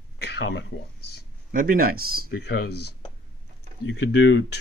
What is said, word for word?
comic ones. That'd be nice. Because you could do